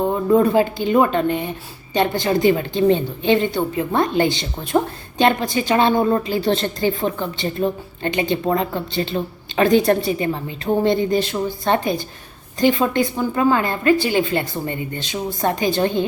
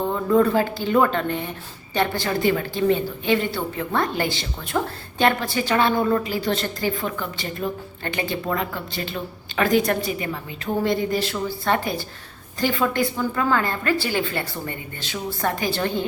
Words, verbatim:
દોઢ વાટકી લોટ અને ત્યાર પછી અડધી વાટકી મેંદો એવી રીતે ઉપયોગમાં લઈ શકો છો. ત્યાર પછી ચણાનો લોટ લીધો છે થ્રી ફોર કપ જેટલો, એટલે કે પોણા કપ જેટલો. અડધી ચમચી તેમાં મીઠું ઉમેરી દેશું. સાથે જ થ્રી ફોર ટીસ્પૂન પ્રમાણે આપણે ચીલી ફ્લેક્સ ઉમેરી દઈશું. સાથે જ અહીં